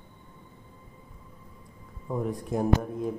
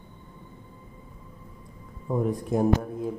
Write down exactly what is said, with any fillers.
और इसके अंदर ये